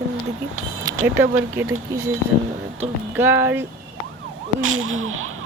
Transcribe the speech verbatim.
দেখি এটা আবার কি, এটা কিসের জন্য? তোর গাড়ি উড়িয়ে দিবি।